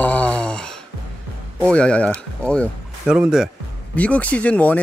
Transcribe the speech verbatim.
아, 오야야야, 어유. 여러분들 미국 시즌 일의